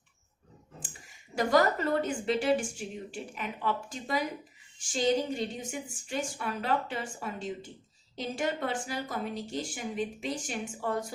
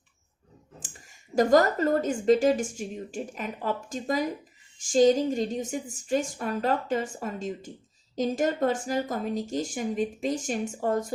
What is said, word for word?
The workload is better distributed and optimal sharing reduces stress on doctors on duty. Interpersonal communication with patients also